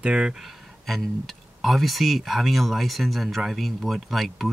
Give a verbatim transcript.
there, and obviously having a license and driving would like boost